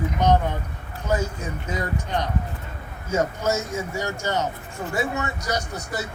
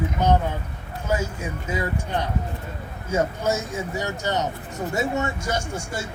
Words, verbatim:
Monarch play in their town. Yeah, play in their town. So they weren't just a state